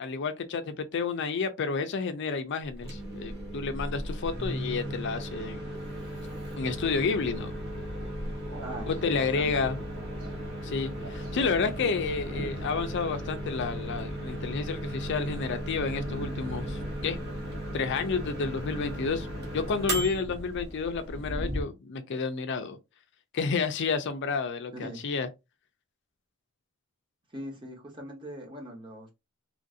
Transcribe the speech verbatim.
al igual que ChatGPT, una I A, pero esa genera imágenes. Eh, tú le mandas tu foto y ella te la hace en, en Estudio Ghibli, ¿no? O te le agrega. Sí, sí, la verdad es que eh, ha avanzado bastante la, la, la inteligencia artificial generativa en estos últimos, ¿qué? Tres años, desde el dos mil veintidós. Yo cuando lo vi en el dos mil veintidós la primera vez, yo me quedé admirado. Quedé así asombrado de lo que sí. hacía. Sí, sí, justamente, bueno, los